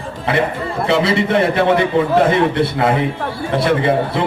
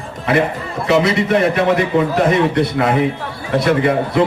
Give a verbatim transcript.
आणि कमिटीचा याच्यामध्ये कोणताही उद्देश नाही लक्षात घ्या. जो